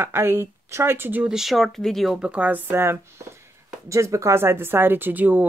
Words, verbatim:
I tried to do the short video because uh, just because I decided to do